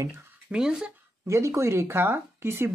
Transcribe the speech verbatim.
means यदि कोई रेखा किसी